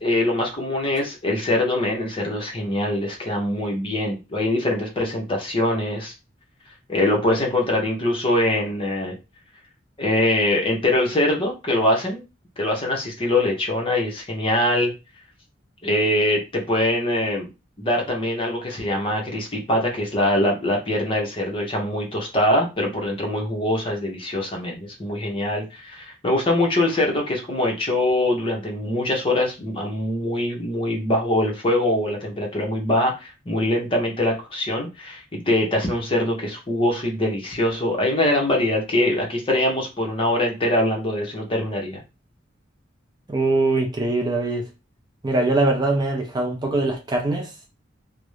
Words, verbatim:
Eh, lo más común es el cerdo, men. El cerdo es genial, les queda muy bien. Lo hay en diferentes presentaciones. Eh, lo puedes encontrar incluso en eh, eh, entero el cerdo, que lo hacen. Te lo hacen así estilo lechona y es genial. Eh, te pueden eh, dar también algo que se llama crispy pata, que es la, la, la pierna del cerdo hecha muy tostada, pero por dentro muy jugosa, es deliciosa, men. Es muy genial. Me gusta mucho el cerdo que es como hecho durante muchas horas a muy, muy bajo el fuego o la temperatura muy baja, muy lentamente la cocción y te, te hacen un cerdo que es jugoso y delicioso. Hay una gran variedad que aquí estaríamos por una hora entera hablando de eso y no terminaría. Uy, increíble, David. Mira, yo la verdad me he alejado un poco de las carnes.